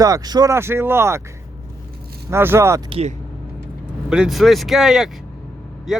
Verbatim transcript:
Так, що наш лак на жатки? Блін, слизьке, як, як